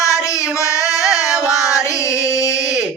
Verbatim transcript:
वारी